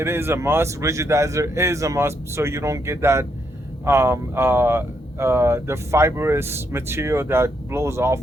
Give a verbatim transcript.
It is a must. Rigidizer is a must, so you don't get that um, uh, uh, the fibrous material that blows off